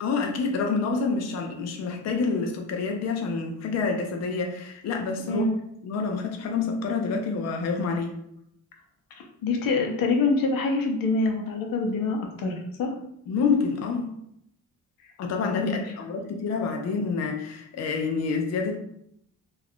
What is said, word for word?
آه أكيد، رغم إن هو مثلًا مش عن مش محتاج السكريات دي عشان حاجة جسدية، لأ بس هو إمم. إن هو لو ما خدش حاجة مسكّرة دلوقتي هو هيغمى عليه. دي بت تقريبًا بتبقى حاجة في الدماغ، متعلقة بالدماغ أكتر، صح؟ ممكن آه. آه طبعًا ده بيؤدي إمم. لأمراض كتيرة بعدين آآ يعني زيادة